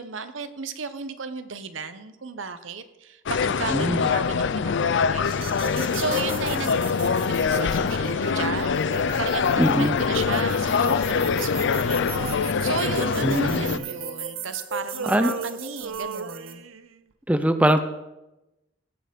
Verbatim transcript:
Ma, ano kaya maski ako hindi ko alam yung dahilan kung bakit, pero grabe grabe kami nag-away. So yun na yun ang sasabihin ko diyan, talagang comment ko na siya sa so ayun, ganun yun. Tas parang An parang ano eh, gano'n. Pero parang